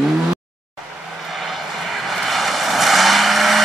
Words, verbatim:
(no speech)